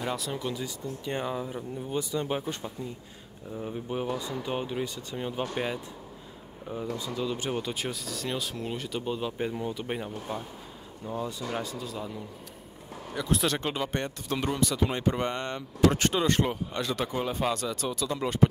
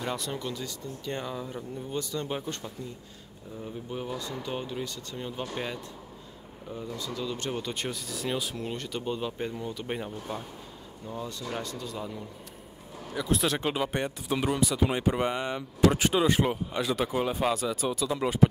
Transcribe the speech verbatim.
Hrál jsem konzistentně a vůbec to nebylo jako špatný. Vybojoval jsem to, druhý set jsem měl dva pět, tam jsem to dobře otočil, sice jsem měl smůlu, že to bylo dva pět, mohlo to být naopak, no ale jsem rád, že jsem to zvládnul. Jak už jste řekl, dva pět v tom druhém setu nejprve, proč to došlo až do takovéhle fáze, co, co tam bylo špatně?